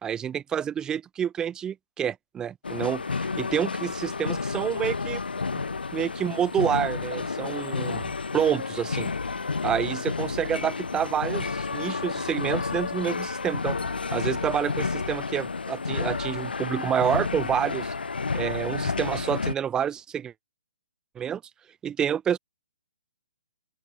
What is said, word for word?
Aí a gente tem que fazer do jeito que o cliente quer, né? E, não, e tem um, sistemas que são meio que, meio que modular, né? São prontos, assim. Aí você consegue adaptar vários nichos e segmentos dentro do mesmo sistema. Então, às vezes trabalha com esse sistema que atinge um público maior, com vários, é, um sistema só atendendo vários segmentos, e tem o pessoal